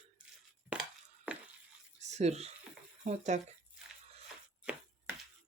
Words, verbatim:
сир. Отак.